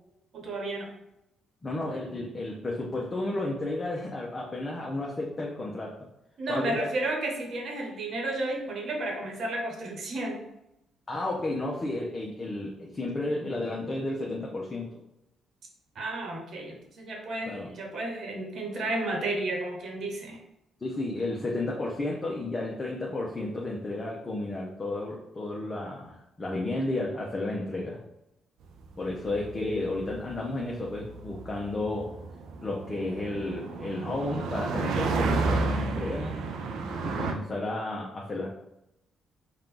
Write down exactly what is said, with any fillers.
o todavía no. No, no, el, el presupuesto uno lo entrega apenas uno acepta el contrato. No, Ahora, me refiero a que si tienes el dinero ya disponible para comenzar la construcción. Ah, ok, no, sí, el, el, el, siempre el adelanto es del setenta por ciento. Ah, ok, entonces ya puedes, claro. ya puedes entrar en materia, como quien dice. Sí, sí, el setenta por ciento y ya el treinta por ciento te entrega al culminar toda, toda la, la vivienda y al hacer la entrega. Por eso es que ahorita andamos en eso, pues, buscando lo que es el, el home para hacer la entrega y comenzar a hacerla.